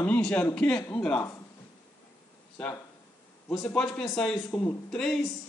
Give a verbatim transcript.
para mim gera o quê? Um grafo. Certo? Você pode pensar isso como três